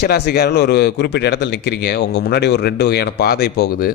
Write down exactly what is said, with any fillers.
ராசிக்காரர்கள் ஒரு குறிப்பிட்ட இடத்துல நிற்கிறீங்க. உங்கள் முன்னாடி ஒரு ரெண்டு வகையான பாதை போகுது.